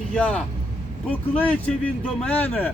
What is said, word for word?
Я, покличе він до мене,